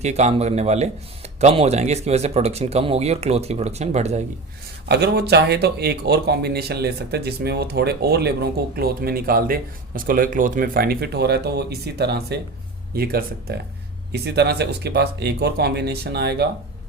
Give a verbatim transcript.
के काम करने वाले कम हो जाएंगे, इसकी वजह से प्रोडक्शन कम होगी और क्लॉथ की प्रोडक्शन बढ़ जाएगी। अगर वो चाहे तो एक और कॉम्बिनेशन ले सकता है जिसमें वो थोड़े और लेबरों को क्लॉथ में निकाल दे, उसको लगे क्लॉथ में बेनिफिट हो रहा है तो वो इसी तरह से ये कर सकता है। इसी तरह से उसके पास एक और कॉम्बिनेशन आएगा